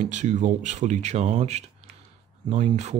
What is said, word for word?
two volts fully charged, nine four